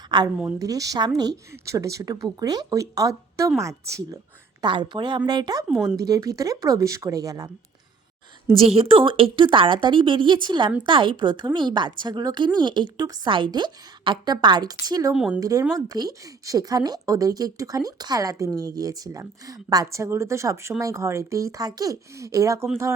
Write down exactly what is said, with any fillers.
আর মন্দিরের সামনেই ছোট ছোট পুকুরে ওই অত মাছ ছিল। তারপরে আমরা এটা মন্দিরের ভিতরে প্রবেশ করে গেলাম। যেহেতু একটু তাড়াতাড়ি বেরিয়েছিলাম তাই প্রথমেই বাচ্চাগুলোকে নিয়ে একটু সাইডে একটা পার্ক ছিল মন্দিরের মধ্যেই, সেখানে ওদেরকে একটুখানি খেলাতে নিয়ে গিয়েছিলাম। বাচ্চাগুলো তো সবসময় ঘরেতেই থাকে, এরকম ধরনের